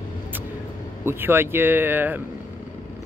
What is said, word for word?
Úgyhogy